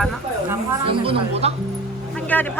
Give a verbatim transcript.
인분은 뭐다? 한결이